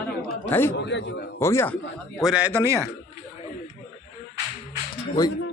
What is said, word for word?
है हो गया? कोई राय तो नहीं है कोई?